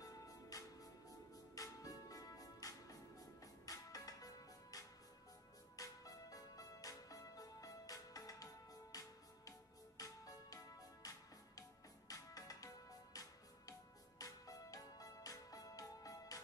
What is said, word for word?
(no speech)